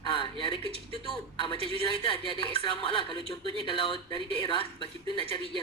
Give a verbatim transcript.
Ah, yang reka cipta tu ah, macam Juzila kata dia ada extra mark lah. Kalau contohnya kalau dari daerah, sebab kita nak cari yang